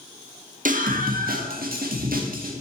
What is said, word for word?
(no speech)